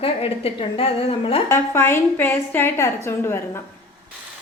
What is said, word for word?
എടുത്തിട്ടുണ്ട്. അത് നമ്മൾ ഫൈൻ പേസ്റ്റായിട്ട് അരച്ചുകൊണ്ട് വരണം.